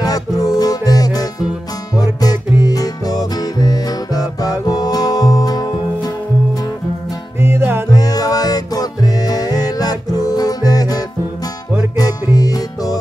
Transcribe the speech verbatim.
La cruz de Jesús, porque Cristo mi deuda pagó. Vida nueva encontré en la cruz de Jesús, porque Cristo